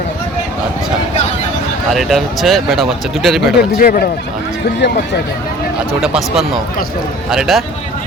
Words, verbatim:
আচ্ছা, আর এটা হচ্ছে বেটা বাচ্চা, দুটারই বেটা বাচ্চা। আচ্ছা, আচ্ছা ওটা পাঁচপান্ন, আর এটা